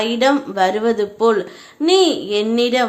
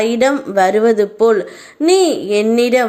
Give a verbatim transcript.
இடம் வருவது போல் நீ என்னிடம்